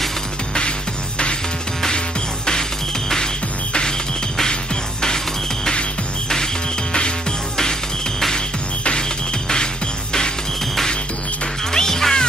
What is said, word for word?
(no speech)